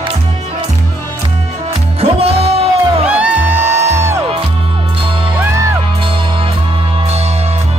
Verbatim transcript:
Come on!